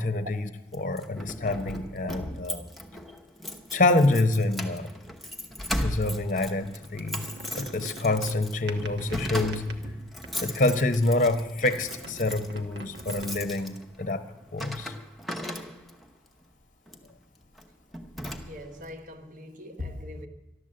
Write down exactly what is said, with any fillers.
opportunities for understanding and uh, challenges in uh, preserving identity. But this constant change also shows that culture is not a fixed set of rules but a living, adaptive force. Yes, I completely agree with